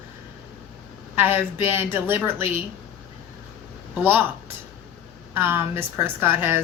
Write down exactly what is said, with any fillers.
I have been deliberately blocked. Um, Miz Prescott has